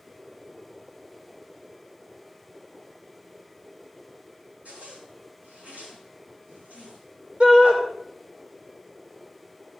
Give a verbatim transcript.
(no speech)